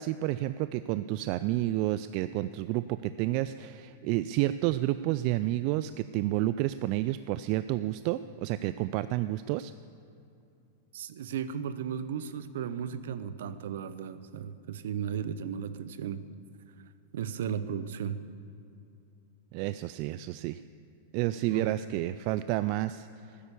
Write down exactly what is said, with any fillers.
así, por ejemplo, que con tus amigos, que con tu grupo, que tengas eh, ciertos grupos de amigos que te involucres con ellos por cierto gusto, o sea, que compartan gustos? Sí, sí, compartimos gustos, pero en música no tanto, la verdad. O sea, casi nadie le llama la atención esto de la producción. Eso sí, eso sí. Eso sí, vieras que falta más.